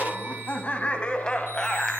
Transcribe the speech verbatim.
(no speech)